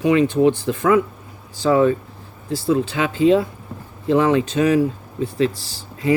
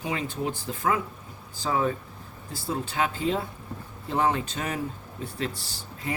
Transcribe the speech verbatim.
pointing towards the front. So this little tap here, you'll only turn with its hand